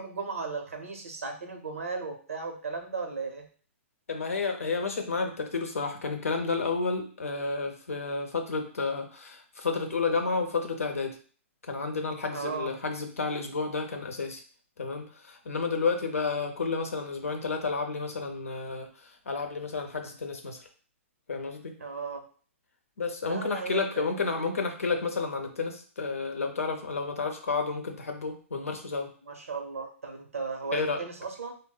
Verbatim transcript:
يوم الجمعة ولا الخميس الساعتين الجمال وبتاع والكلام ده ولا ايه؟ ما هي هي مشيت معايا بالترتيب الصراحة. كان الكلام ده الأول آه، في فترة آه، في فترة أولى جامعة وفترة إعدادي. كان عندنا الحجز اه. الحجز بتاع الأسبوع ده كان أساسي. تمام. إنما دلوقتي بقى كل مثلا أسبوعين ثلاثة ألعب لي مثلا آه، ألعب لي مثلا حجز تنس مثلا. فاهم قصدي؟ اه. بس لا ممكن أحكي هي لك ممكن ممكن أحكي لك مثلا عن التنس آه، لو تعرف، لو ما تعرفش قواعده ممكن تحبه ونمارسه سوا. ما شاء الله. طب انت إيه هواية رأيك؟ تنس اصلا؟